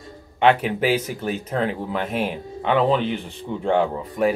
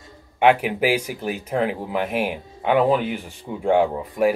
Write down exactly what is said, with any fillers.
I can basically turn it with my hand. I don't want to use a screwdriver or a flathead.